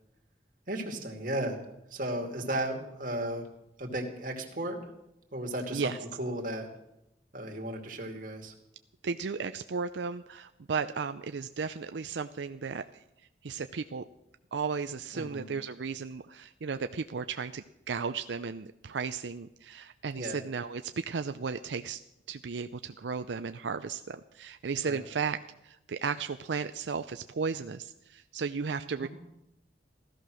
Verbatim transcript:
Interesting, yeah. So is that, uh, a big export, or was that just something Yes. cool that, uh, he wanted to show you guys? They do export them, but, um, it is definitely something that he said people always assume that there's Mhm. a reason, you know, that people are trying to gouge them in pricing, and he said, Yeah, "No, it's because of what it takes to be able to grow them and harvest them." And he said, "In right. fact, the actual plant itself is poisonous, so you have to re" Mhm.